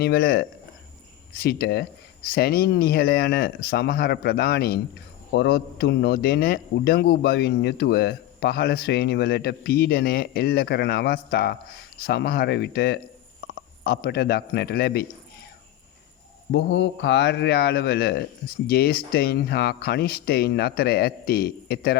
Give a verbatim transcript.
නිවල සිට සැනින් ඉහළ යන සමහර ප්‍රධානීන් ඔරොත්තු නොදෙන උඩඟු බවින් යුතුව පහළ ශ්‍රේණිවලට පීඩනය එල්ල කරන අවස්ථා සමහර විට අපට දක්නට ලැබේ. බොහෝ කාර්යාලවල ජ්‍යෙෂ්ඨයින් හා කනිෂ්ඨයින් අතර ඇත්තේ එතර